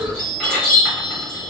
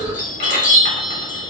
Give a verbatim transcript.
(no speech)